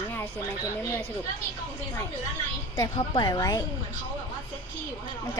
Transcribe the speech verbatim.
ง่ายใช่ไหมจะไม่เมื่อยสรุปไม่แต่พอปล่อยไว้มัน